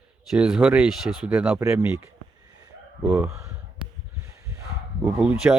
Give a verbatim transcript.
через горище сюди напрямік. Бо, бо виходить,